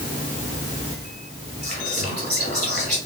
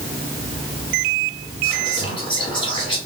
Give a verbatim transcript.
This seems to be